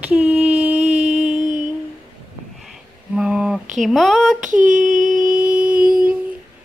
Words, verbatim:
Moki, moki, moki.